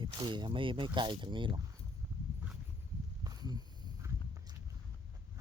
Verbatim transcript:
ที่ไม่ไม่ไกลจากนี้หรอก